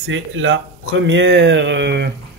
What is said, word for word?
C'est la première... Euh